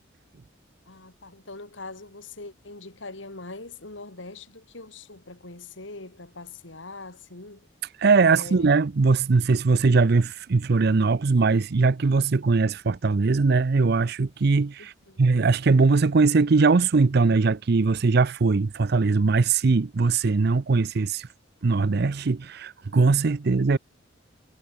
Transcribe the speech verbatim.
Ah, tá. Então, no caso, você indicaria mais o Nordeste do que o Sul para conhecer, para passear, assim? É, assim, né? Você, não sei se você já veio em F- em Florianópolis, mas já que você conhece Fortaleza, né? Eu acho que é, acho que é bom você conhecer aqui já o Sul, então, né? Já que você já foi em Fortaleza. Mas se você não conhecesse o Nordeste, com certeza